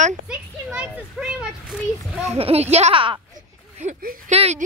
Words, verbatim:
sixteen likes is pretty much please help. Yeah. Here.